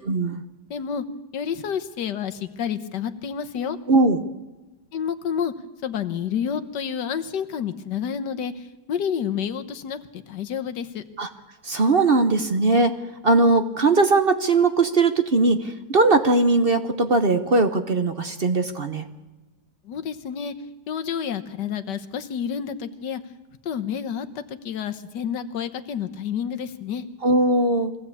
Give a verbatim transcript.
うん。でも、寄り添う姿勢はしっかり伝わっていますよ。おお。沈黙もそばにいるよという安心感につながるので、無理に埋めようとしなくて大丈夫です。あ、そうなんですね。あの、患者さんが沈黙している時に、どんなタイミングや言葉で声をかけるのが自然ですかね？そうですね。表情や体が少し緩んだ時や、ふと目が合った時が自然な声かけのタイミングですね。おお。